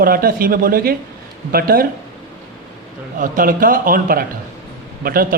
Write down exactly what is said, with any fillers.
पराठा सी में बोलोगे butter tadka on paratha, butter